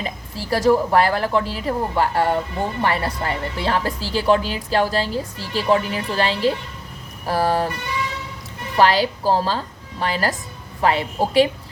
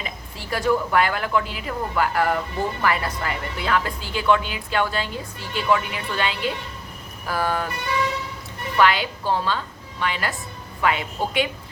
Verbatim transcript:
सी का जो वाई वाला कोऑर्डिनेट है वो वो माइनस फाइव है, तो यहाँ पे सी के कोऑर्डिनेट्स क्या हो जाएंगे, सी के कोऑर्डिनेट्स हो जाएंगे five comma minus five. Okay,